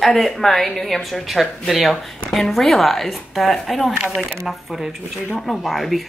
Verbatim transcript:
edit my New Hampshire trip video and realized that I don't have like enough footage, which I don't know why, because